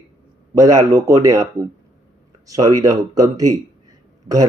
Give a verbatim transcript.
બધા લોકોને આપું. સ્વામીના હુકમથી ઘર